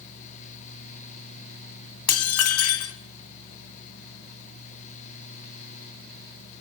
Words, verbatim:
(no speech)